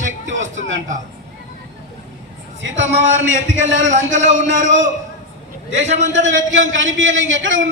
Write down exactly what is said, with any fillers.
శక్తి వస్తుందంట. సీతమ్మ వారిని ఎత్తుకెళ్లారు, లంకలో ఉన్నారు, దేశమంతటా వెతికాం కనిపించలే, ఇంకెక్కడ ఉన్నారు.